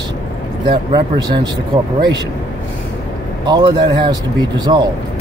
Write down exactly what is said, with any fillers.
that represents the corporation. All of that has to be dissolved.